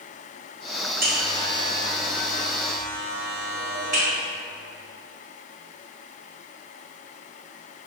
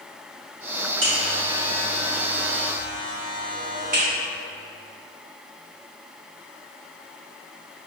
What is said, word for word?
(no speech)